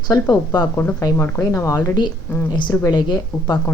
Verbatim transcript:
ಸ್ವಲ್ಪ ಉಪ್ಪು ಹಾಕ್ಕೊಂಡು ಫ್ರೈ ಮಾಡ್ಕೊಳ್ಳಿ. ನಾವು ಆಲ್ರೆಡಿ ಹೆಸರು ಬೇಳೆಗೆ ಉಪ್ಪು ಹಾಕೊಂಡು